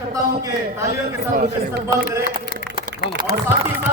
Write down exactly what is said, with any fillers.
के तालियों के साथ इस्तकबाल करें और साथ ही साथ